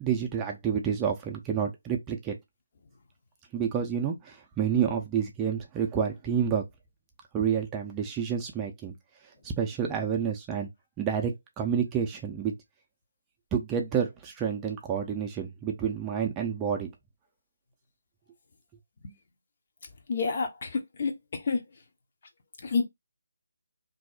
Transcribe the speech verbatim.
digital activities often cannot replicate, because you know many of these games require teamwork, real-time decisions making, special awareness, and direct communication, which together strengthen coordination between mind and body. Yeah.